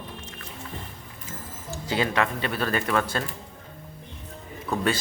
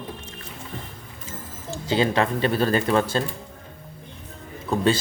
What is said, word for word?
chicken টাফিংটা ভিতরে দেখতে পাচ্ছেন খুব বেশি